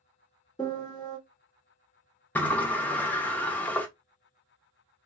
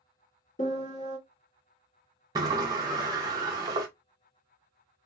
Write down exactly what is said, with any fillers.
(no speech)